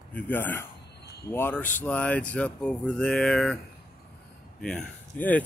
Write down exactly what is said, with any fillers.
We've got water slides up over there. Yeah, yeah.